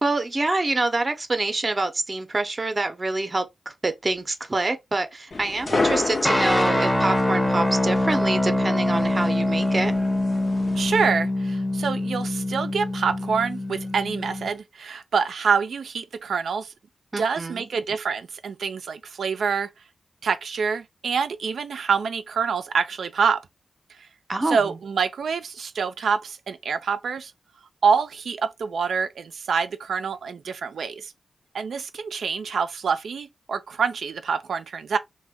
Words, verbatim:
Well, yeah, you know, that explanation about steam pressure that really helped cl- things click, but I am interested to know if popcorn pops differently depending on how you make it. Sure. So you'll still get popcorn with any method, but how you heat the kernels does Hmm. make a difference in things like flavor, texture, and even how many kernels actually pop. So Oh, microwaves, stovetops, and air poppers all heat up the water inside the kernel in different ways. And this can change how fluffy or crunchy the popcorn turns out.